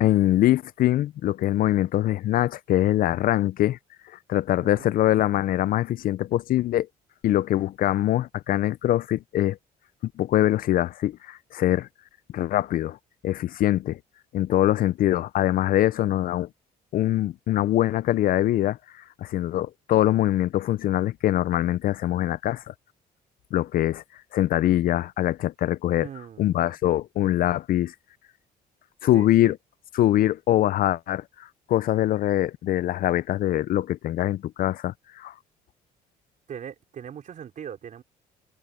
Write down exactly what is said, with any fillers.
en lifting, lo que es el movimiento de snatch, que es el arranque, tratar de hacerlo de la manera más eficiente posible. Y lo que buscamos acá en el CrossFit es un poco de velocidad, ¿sí? Ser rápido, eficiente en todos los sentidos. Además de eso, nos da un- un- una buena calidad de vida haciendo todos los movimientos funcionales que normalmente hacemos en la casa, lo que es sentadillas, agacharte a recoger Mm, un vaso, un lápiz, sí, sí. subir, subir o bajar cosas de, los re- de las gavetas de lo que tengas en tu casa. Tiene, tiene mucho sentido, tiene